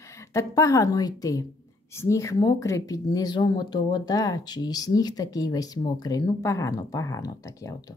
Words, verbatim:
Так погано йти. Сніг мокрий, під низом ото вода, чи і сніг такий весь мокрий. Ну, погано, погано так я ото.